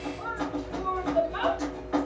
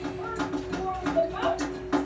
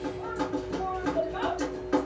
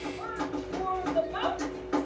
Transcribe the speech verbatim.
(no speech)